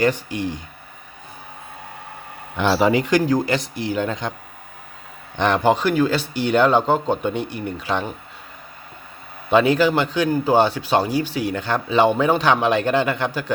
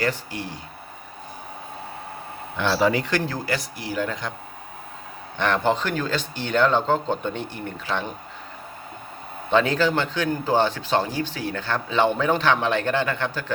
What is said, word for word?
เอส อี อ่าตอนนี้ขึ้น ยู เอส อี แล้วนะครับอ่าพอขึ้น ยู เอส อี แล้วเราก็กดตัวนี้อีกหนึ่งครั้งตอนนี้ก็มาขึ้นตัวสิบสอง ยี่สิบสี่นะครับเราไม่ต้องทำอะไรก็ได้นะครับถ้าเกิด